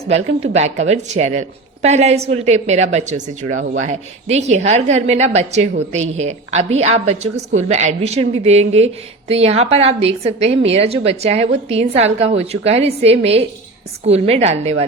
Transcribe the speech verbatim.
Welcome to back our channel. पहला useful tip मेरा बच्चों से जुड़ा हुआ है। देखिए, हर घर में ना बच्चे होते ही हैं। अभी आप बच्चों को स्कूल में एडमिशन भी देंगे तो यहाँ पर आप देख सकते हैं मेरा जो बच्चा है वो तीन साल का हो चुका है, इसे मैं स्कूल में डालने वाली